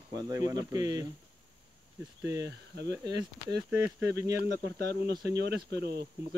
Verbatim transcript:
Cuando hay sí, buena producción. Este, a ver, este, este vinieron a cortar unos señores, pero como que